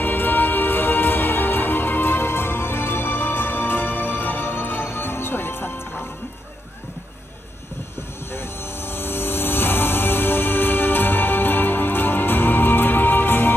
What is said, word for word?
Şöyle taktım alalım. Evet.